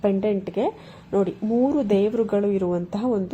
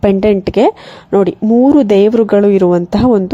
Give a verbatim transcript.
ಪೆಂಡೆಂಟ್ಗೆ ನೋಡಿ ಮೂರು ದೇವರುಗಳು ಇರುವಂತಹ ಒಂದು